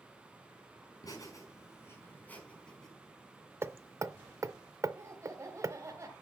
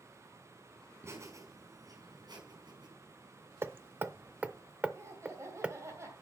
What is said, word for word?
(no speech)